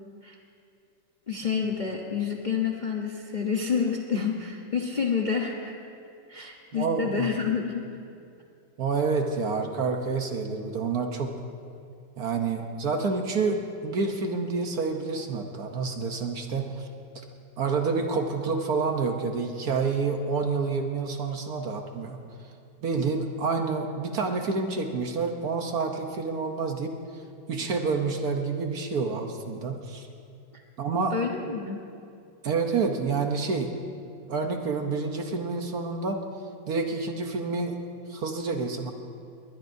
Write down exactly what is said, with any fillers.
Şey bir de Yüzüklerin Efendisi serisi üç filmi de listede. O, o evet ya, arka arkaya sayılır bir de onlar çok, yani zaten üçü bir film diye sayabilirsin, hatta nasıl desem işte arada bir kopukluk falan da yok ya da hikayeyi on yıl yirmi yıl sonrasına da atmıyor. Bildiğin aynı bir tane film çekmişler, on saatlik film olmaz deyip üçe bölmüşler gibi bir şey o aslında. Ama Öyle mi? evet evet, yani şey, örnek veriyorum, birinci filmin sonundan direkt ikinci filmi hızlıca geçsin.